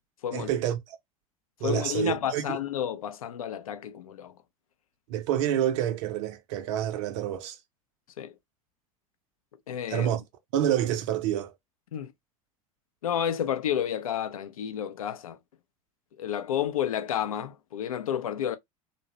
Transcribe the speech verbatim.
Fue Molina. Espectacular. Fue Golazo. Y Molina después, pasando, pasando al ataque como loco. después viene el gol que, que, rela- que acabas de relatar vos. Sí. Eh, Hermoso. ¿Dónde lo viste ese partido? no, ese partido lo vi acá, tranquilo, en casa. En la compu, en la cama, porque eran todos los partidos.